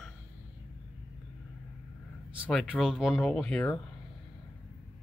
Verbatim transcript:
So I drilled one hole here,